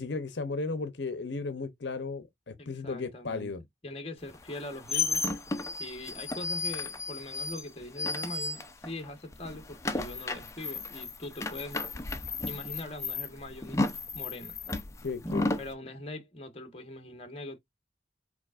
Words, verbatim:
siquiera que sea moreno, porque el libro es muy claro, explícito que es pálido. Tiene que ser fiel a los libros. Y hay cosas que, por lo menos lo que te dice de Hermione, sí es aceptable porque el libro no lo describe. Y tú te puedes imaginar a una Hermione morena. ¿Qué, qué? Pero a un Snape no te lo puedes imaginar negro.